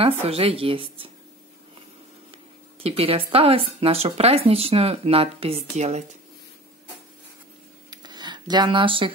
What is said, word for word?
у нас уже есть. Теперь осталось нашу праздничную надпись сделать. Для наших